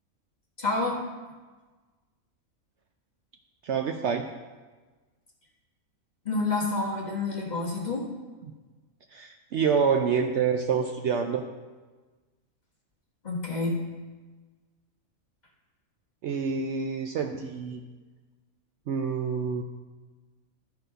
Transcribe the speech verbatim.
Ciao, Ciao, che fai? nulla, stavamo vedendo delle cose, tu? Io niente, stavo studiando. Ok. E senti, mm,